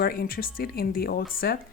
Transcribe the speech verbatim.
are interested in the old set,